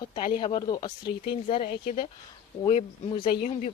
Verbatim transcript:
احط عليها برضو قصريتين زرع كده، ومزيهم